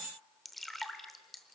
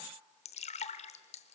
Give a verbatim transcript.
(no speech)